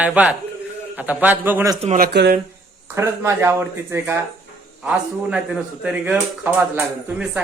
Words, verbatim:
भात. आता भात बघूनच तुम्हाला कळेल खरंच माझ्या आवडतीच आहे का, असू नाही तर नसू तरी ग खावाच लागेल. तुम्ही